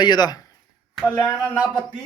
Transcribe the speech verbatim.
ਇਹਦਾ ਲੈਣ ਨਾ ਪੱਤੀ